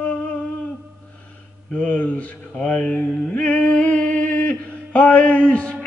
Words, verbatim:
Just kindly I